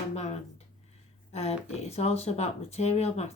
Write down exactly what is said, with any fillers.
mind. Um, it is also about material matters.